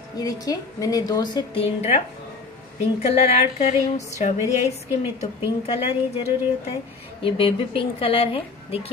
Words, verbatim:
ये देखिए मैंने दो से तीन ड्रॉप पिंक कलर ऐड कर रही हूँ। स्ट्रॉबेरी आइसक्रीम में तो पिंक कलर ही जरूरी होता है। ये बेबी पिंक कलर है, देखिए